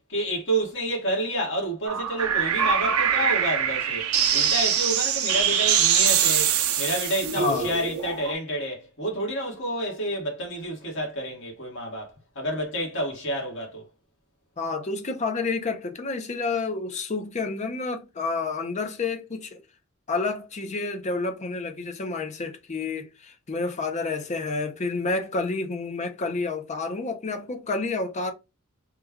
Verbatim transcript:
कि एक तो उसने ये कर लिया और ऊपर से चलो कोई भी माँ बाप तो क्या होगा अंदर से, उल्टा ऐसे होगा ना कि मेरा बेटा एक जीनियस है, मेरा बेटा इतना होशियार है, इतना टैलेंटेड है, वो थोड़ी ना उसको ऐसे बदतमीजी उसके साथ करेंगे कोई माँ बाप, अगर बच्चा इतना होशियार होगा तो। हाँ, तो उसके फादर यही करते थे ना, इसीलिए सूप के अंदर ना अंदर से कुछ अलग चीजें डेवलप होने लगी, जैसे माइंडसेट की मेरे फादर ऐसे हैं, फिर मैं कली हूँ, मैं कली अवतार हूँ, अपने आप को कली अवतार